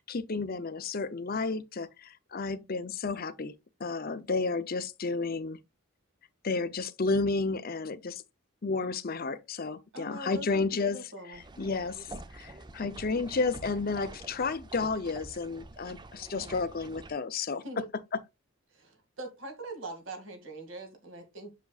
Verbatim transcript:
keeping them in a certain light. Uh, I've been so happy. Uh, they are just doing, they are just blooming, and it just warms my heart. So yeah, oh, hydrangeas, yes, hydrangeas, and then I've tried dahlias, and I'm still struggling with those. So the part that I love about hydrangeas, and I think